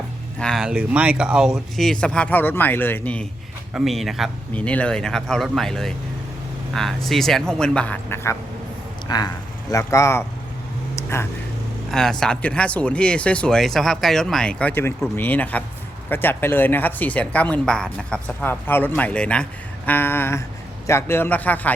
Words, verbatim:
อ่าหรือไม่ก็เอาที่สภาพเท่ารถใหม่เลยนี่ก็มีนะครับมีนี่เลยนะครับเท่ารถใหม่เลยอ่า สี่แสนหกหมื่น บาทนะครับอ่าแล้วก็อ่าอ่า สามจุดห้าศูนย์ ที่สวยๆสภาพใกล้รถใหม่ก็จะเป็นกลุ่มนี้นะครับก็จัดไปเลยนะครับ สี่แสนเก้าหมื่น บาทนะครับสภาพเท่ารถใหม่เลยนะอ่าจากเดิมราคาขาย